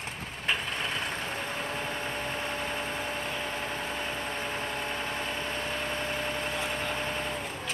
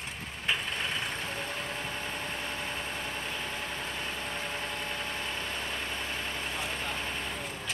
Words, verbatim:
(no speech)